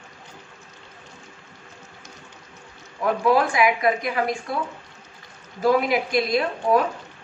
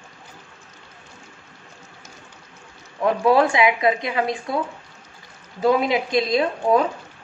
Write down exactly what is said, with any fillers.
और balls add करके हम इसको दो मिनट के लिए और